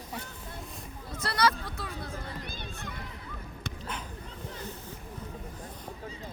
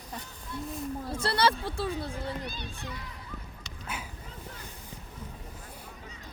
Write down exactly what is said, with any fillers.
Це надпотужно зеленюк.